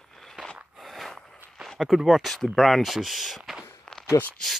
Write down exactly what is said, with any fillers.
I could watch the branches just